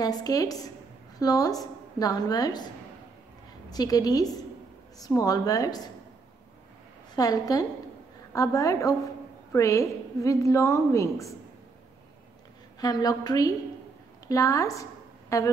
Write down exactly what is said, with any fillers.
cascades, flows downwards, chickadees, small birds, falcon, a bird of prey with long wings, hemlock tree, large